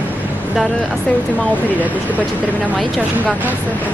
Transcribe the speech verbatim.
Dar asta e ultima oprire, deci după ce terminăm aici, ajung acasă.